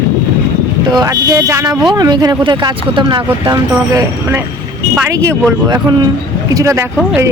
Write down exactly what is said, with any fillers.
তো আজকে জানাবো আমি এখানে কোথায় কাজ করতাম না করতাম, তোমাকে মানে বাড়ি গিয়ে বলবো। এখন কিছুটা দেখো এই